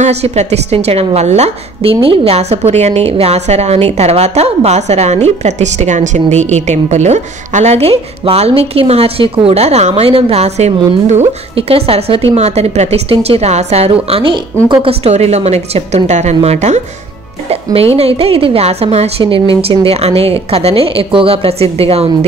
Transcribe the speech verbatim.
మహర్షి ప్రతిష్ఠించడం వల్ల దీన్ని వ్యాసపురి అని, వ్యాసర అని, తర్వాత బాసర అని ప్రతిష్ఠగాంచింది ఈ టెంపుల్. అలాగే వాల్మీకి మహర్షి కూడా రామాయణం రాసే ముందు ఇక్కడ సరస్వతి మాతని ప్రతిష్ఠించి రాశారు అని ఇంకొక స్టోరీలో మనకి చెప్తుంటారనమాట. మెయిన్ అయితే ఇది వ్యాస మహర్షి నిర్మించింది అనే కథనే ఎక్కువగా ప్రసిద్ధిగా ఉంది.